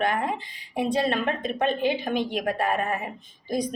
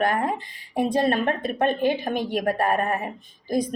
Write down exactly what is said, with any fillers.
रहा है, angel number triple eight हमें ये बता रहा है। तो इस